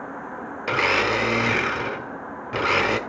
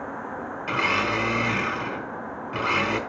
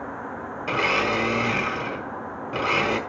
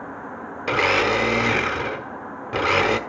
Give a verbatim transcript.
(no speech)